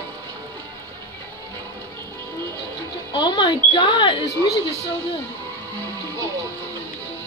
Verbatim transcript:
Oh my god, this music is so good.